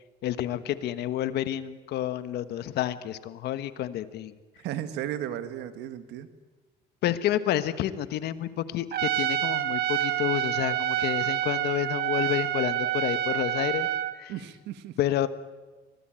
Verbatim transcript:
el team up que tiene Wolverine con los dos tanques, con Hulk y con The Thing. ¿En serio te parece que no tiene sentido? Pues que me parece que no tiene muy poqui, que tiene como muy poquito uso, o sea, como que de vez en cuando ves a un Wolverine volando por ahí por los aires, pero